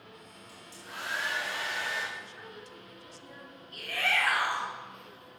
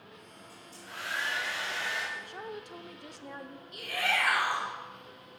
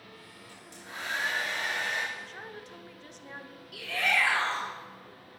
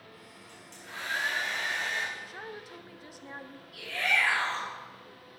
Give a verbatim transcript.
Charlotte told me just now you... Yeah!